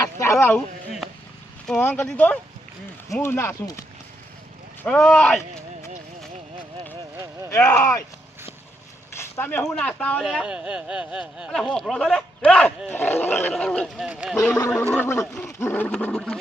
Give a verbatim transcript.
તારા આવું તો હા કરી દો હું નાસું ઓય ઓય તમે હું નાસ્તા ઓલે અલે હોફળો તો લે